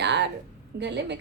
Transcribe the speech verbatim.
guitar गले में